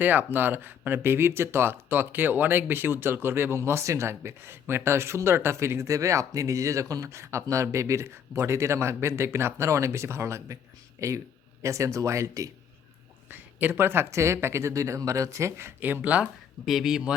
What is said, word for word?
আপনার মানে বেবির যে ত্বক ত্বককে অনেক বেশি উজ্জ্বল করবে এবং মসৃণ রাখবে এবং একটা সুন্দর একটা ফিলিংস দেবে। আপনি নিজে যখন আপনার বেবির বডিতে এটা মাখবেন দেখবেন আপনারও অনেক বেশি ভালো লাগবে এই এসেন্স ওয়াইল্ড টি। এরপরে থাকছে প্যাকেজের দুই নম্বরে হচ্ছে এমপ্লা বেবি